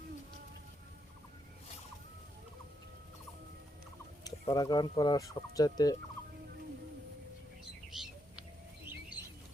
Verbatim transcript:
পরাগায়ন করার সবচাইতে